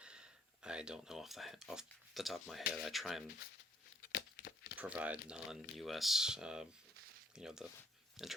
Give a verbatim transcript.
I don't know off the off the top of my head. I try and provide non-U S, uh, you know, the